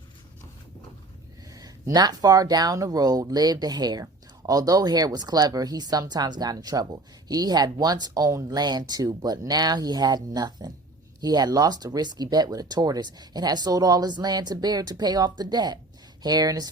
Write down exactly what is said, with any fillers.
Not far down the road lived a hare. Although Hare was clever, he sometimes got in trouble. He had once owned land too, but now he had nothing. He had lost a risky bet with a tortoise and had sold all his land to Bear to pay off the debt. Hare and his